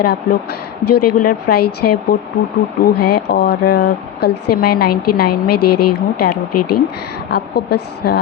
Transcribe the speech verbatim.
आप लोग जो रेगुलर प्राइस है वो टू टू टू है और कल से मैं नाइन्टी नाइन में दे रही हूँ टैरो रीडिंग। आपको बस